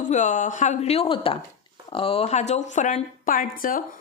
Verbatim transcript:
हा व्हिडिओ होता, हा जो फ्रंट पार्टचं